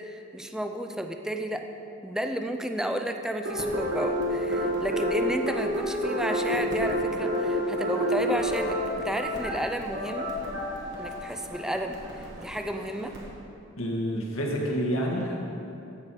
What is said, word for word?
مش موجود، فبالتالي لأ، ده اللي ممكن أقول لك تعمل فيه سوبر باور. لكن إن أنت ما يكونش فيه مشاعر دي على فكرة هتبقى متعبة عشانك. أنت عارف إن الألم مهم، إنك تحس بالألم دي حاجة مهمة. الفيزيكالي يعني